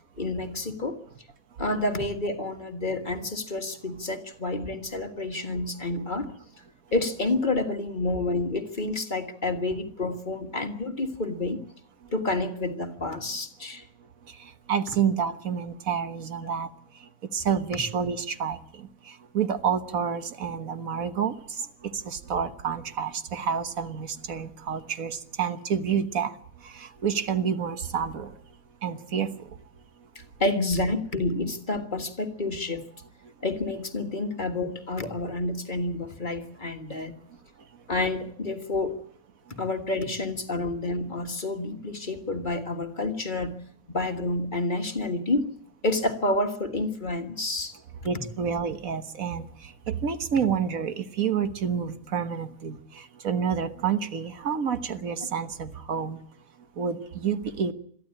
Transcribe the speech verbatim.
In Mexico, uh, the way they honor their ancestors with such vibrant celebrations and art, it's incredibly moving. It feels like a very profound and beautiful way to connect with the past. I've seen documentaries on that. It's so visually striking. With the altars and the marigolds, it's a stark contrast to how some Western cultures tend to view death, which can be more somber and fearful. Exactly, it's the perspective shift. It makes me think about how our understanding of life and death, and therefore our traditions around them are so deeply shaped by our cultural background and nationality. It's a powerful influence. It really is, and it makes me wonder if you were to move permanently to another country, how much of your sense of home would you be able